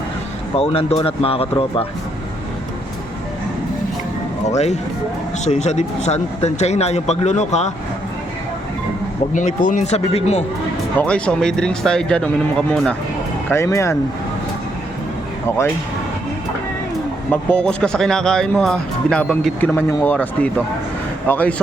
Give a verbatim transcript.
paunang donut mga katropa. Okay, so yung sa, sa China, yung paglunok ha, huwag mong ipunin sa bibig mo. Okay, so may drinks tayo dyan, uminom ka muna. Kaya mo yan. Okay, mag-focus ka sa kinakain mo ha. Binabanggit ko naman yung oras dito. Okay, so